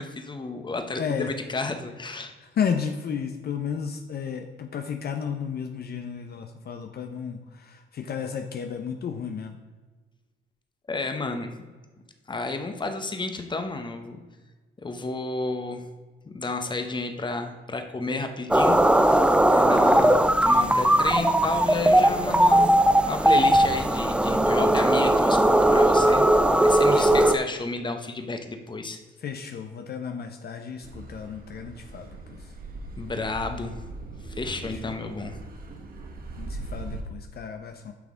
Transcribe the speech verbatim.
Eu fiz o, a tarefa do dever de É, casa. é tipo isso, pelo menos é, pra pra ficar no, no mesmo gênero, igual você falou, pra não ficar nessa quebra, é muito ruim mesmo. É, mano. Aí vamos fazer o seguinte então, mano. Eu vou dar uma saidinha aí pra, pra comer rapidinho. É, dar uma, tomar um pré-treino e tal. E aí eu já gravo uma, uma playlist aí de, de rock a minha que eu escuto pra você. Aí você me diz o que que você achou, me dá um feedback depois. Fechou, vou treinar mais tarde e escuta ela no treino e te falo depois. Brabo. Fechou então, Fechou. meu bom. A gente se fala depois, cara, abração.